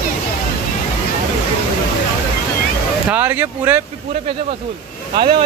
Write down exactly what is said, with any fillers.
थार के पूरे पूरे पैसे वसूल। आ जाओ।